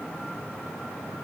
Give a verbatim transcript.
(no speech)